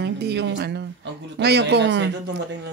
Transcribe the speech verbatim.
Hindi yung ano. Ngayon kung